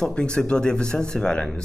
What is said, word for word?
Stop being so bloody oversensitive, Alan.